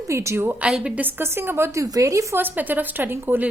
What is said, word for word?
video, I'll be discussing about the very first method of studying correlation